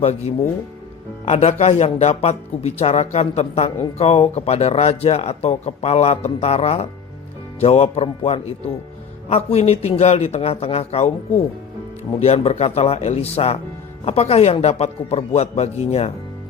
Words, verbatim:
bagimu? Adakah yang dapat kubicarakan tentang engkau kepada raja atau kepala tentara?" Jawab perempuan itu, "Aku ini tinggal di tengah-tengah kaumku." Kemudian berkatalah Elisa, "Apakah yang dapat kuperbuat baginya?"